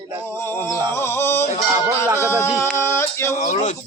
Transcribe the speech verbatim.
આપણને લાગે